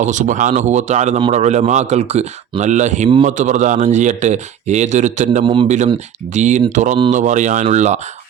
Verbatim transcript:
അല്ലാഹു സുബ്ഹാനഹു വ തആല നമ്മുടെ ഉലമാക്കൾക്ക് നല്ല ഹിമ്മത്ത് പ്രദാനം ചെയ്യട്ടെ. ഏതൊരുത്തൻ്റെ മുമ്പിലും ദീൻ തുറന്നു പറയാനുള്ള